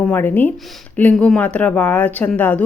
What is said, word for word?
ಮಾಡೀನಿ ಲಿಂಗು ಮಾತ್ರ ಭಾಳ ಚಂದ ಅದು.